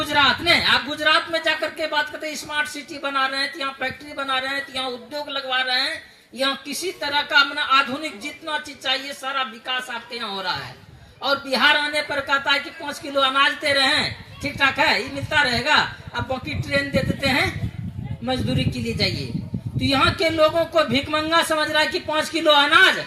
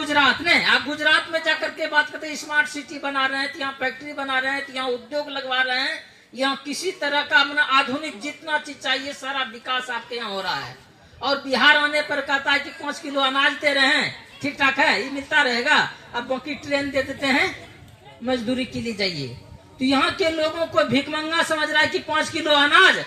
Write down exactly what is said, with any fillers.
गुजरात ने आप गुजरात में जाकर के बात करते हैं स्मार्ट सिटी बना रहे हैं, यहाँ फैक्ट्री बना रहे हैं, यहाँ उद्योग लगवा रहे हैं, यहाँ किसी तरह का अपना आधुनिक जितना चीज चाहिए सारा विकास आपके यहाँ हो रहा है। और बिहार आने पर कहता है कि पांच किलो अनाज दे रहे हैं, ठीक ठाक है, ये मिलता रहेगा, अब बाकी ट्रेन दे देते हैं मजदूरी के लिए जाइए। तो यहाँ के लोगों को भिखमंगा समझ रहा है कि पांच किलो अनाज